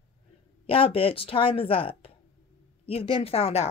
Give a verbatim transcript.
Yeah, bitch, time is up. You've been found out.